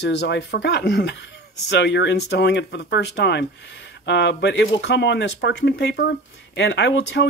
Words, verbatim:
is I've forgotten. So you're installing it for the first time. Uh, but it will come on this parchment paper, and I will tell